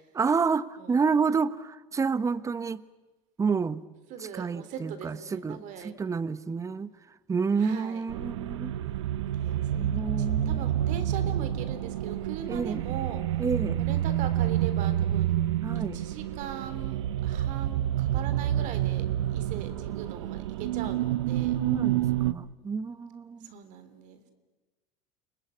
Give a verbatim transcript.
ああ、うん。なるほど。じゃあほんとに、もうすぐ、近いっもうセていうか、ットですね、名すぐセット古屋駅。なんですね。うーはい。ん。京成とち多分電車でも行けるんですけど、車でええ、もええ。レンタカー借りれば多分はい。いちじかんはんかからないぐらいで伊勢神宮の方まで行けちゃうので、そうなんですか。うーん。そうなんです。